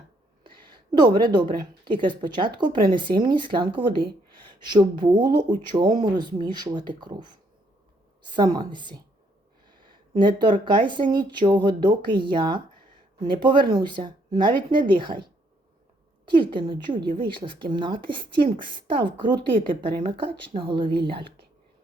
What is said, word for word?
Добре, добре. Тільки спочатку принеси мені склянку води, щоб було у чому розмішувати кров. Сама неси. Не торкайся нічого, доки я не повернуся, навіть не дихай. Тільки но Джуді вийшла з кімнати, Стінкс став крутити перемикач на голові ляльки.